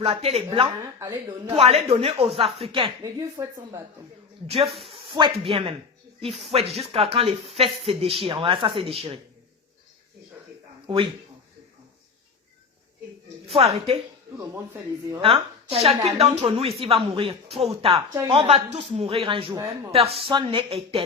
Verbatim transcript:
exploiter les blancs uh-huh. aller pour aller donner aux Africains. Mais Dieu fouette son bâton. Dieu fouette bien même. Il fouette jusqu'à quand les fesses se déchirent. Voilà, ça c'est déchiré. Oui. Il faut arrêter. Tout le monde fait des erreurs. Hein? Chacun d'entre nous ici va mourir, tôt ou tard. On va tous mourir un jour. Vraiment. Personne n'est éternel.